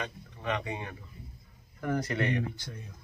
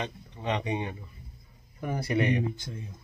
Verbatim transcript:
ang aking ano. Saan sila yun?